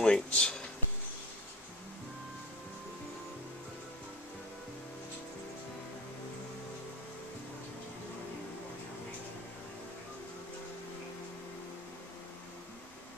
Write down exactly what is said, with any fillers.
points.